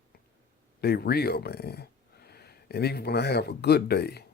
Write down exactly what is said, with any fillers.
They real, man. And even when I have a good day,